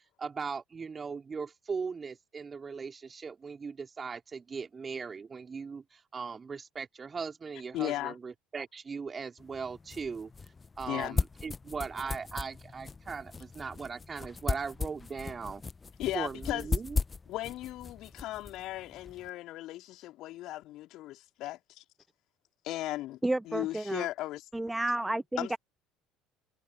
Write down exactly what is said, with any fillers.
about, you know, your fullness in the relationship when you decide to get married, when you um, respect your husband and your Yeah. husband respects you as well too. Yeah. Um, is what I, I, I kind of, it's not what I kind of, it's what I wrote down Yeah, for because me. when you become married and you're in a relationship where you have mutual respect and You're you broken up. share a res- Now I I'm think